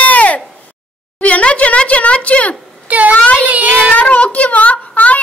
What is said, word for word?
என்னாச்சு என்னாச்சு என்னாச்சு எல்லாரும் ஓகேவா?